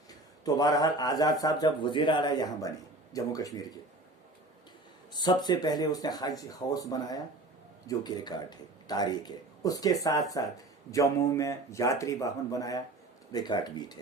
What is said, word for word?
तो बहरहाल आज़ाद साहब जब वज़ीर आला यहाँ बने जम्मू कश्मीर के, सबसे पहले उसने हज हाउस बनाया जो कि रिकॉर्ड है, तारीख है। उसके साथ साथ जम्मू में यात्री वाहन बनाया, रिकॉर्ड भी थे।